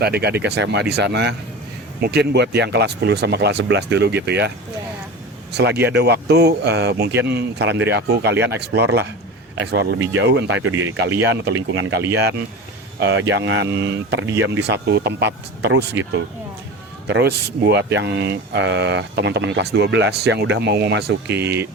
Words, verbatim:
adik-adik S M A di sana. Mungkin buat yang kelas sepuluh sama kelas sebelas dulu gitu ya. Yeah. Selagi ada waktu, uh, mungkin saran dari aku, kalian explore lah. Explore lebih jauh, entah itu diri kalian atau lingkungan kalian. Uh, jangan terdiam di satu tempat terus gitu. Yeah. Terus buat yang uh, teman-teman kelas dua belas yang udah mau memasuki